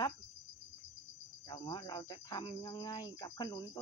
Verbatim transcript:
เราจะทำยังไงกับขนุนตัว